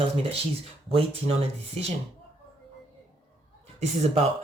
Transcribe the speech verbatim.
tells me that she's waiting on a decision. This is about